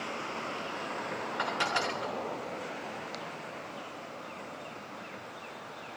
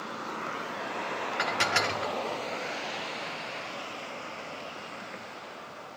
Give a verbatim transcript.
(no speech)